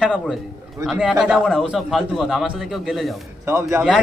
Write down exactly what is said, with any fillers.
টাকা পড়েছে, আমি একা যাবো না, ওসব ফালতু কথা, আমার সাথে কেউ গেলে যাবো সব যাবে।